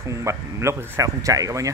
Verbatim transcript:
không bật lốc sẽ không chạy các bác nhé.